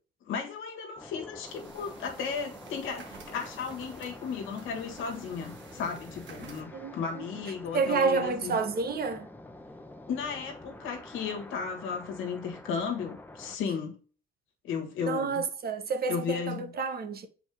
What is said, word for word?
Mas eu ainda não fiz, acho que por até tem que a achar alguém pra ir comigo, eu não quero ir sozinha, sabe, tipo, um uma amiga ou Você até uma viaja amiga muito assim. sozinha? Na época que eu estava fazendo intercâmbio, sim. Eu eu Nossa, você fez eu viaj intercâmbio pra onde?